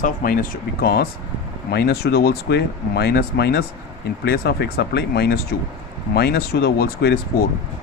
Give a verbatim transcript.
of minus two, because minus two the whole square, minus minus, in place of x apply minus two, minus two the whole square is four,